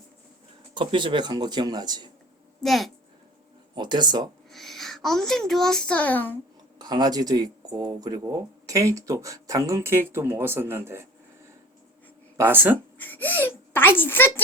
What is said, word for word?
커피숍에 간 거 기억나지? 네. 어땠어? 엄청 좋았어요. 강아지도 있고 그리고 케이크도 당근 케이크도 먹었었는데 맛은? 맛있었지.